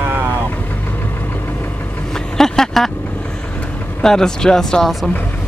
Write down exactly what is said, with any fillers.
Wow. That is just awesome.